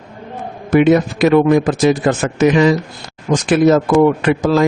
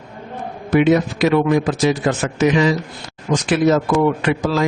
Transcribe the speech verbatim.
PDF के रूप में परचेज कर सकते हैं। उसके लिए आपको ट्रिपल नाइन